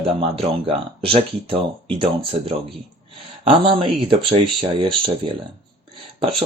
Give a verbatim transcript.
ma drąga, rzeki to idące drogi, a mamy ich do przejścia jeszcze wiele. Patrząc